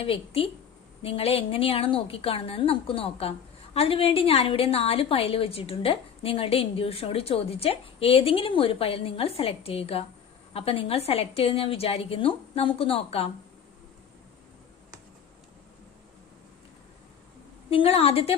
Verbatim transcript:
വ്യക്തി നിങ്ങളെ എങ്ങനെയാണ് നോക്കിക്കാണുന്നതെന്ന് നമുക്ക് നോക്കാം. അതിനുവേണ്ടി ഞാനിവിടെ നാല് ഫയൽ വെച്ചിട്ടുണ്ട്. നിങ്ങളുടെ ഇൻഡ്യൂഷനോട് ചോദിച്ച് ഏതെങ്കിലും ഒരു ഫയൽ നിങ്ങൾ സെലക്ട് ചെയ്യുക. അപ്പൊ നിങ്ങൾ സെലക്ട് ചെയ്ത് ഞാൻ വിചാരിക്കുന്നു. നമുക്ക് നോക്കാം. നിങ്ങൾ ആദ്യത്തെ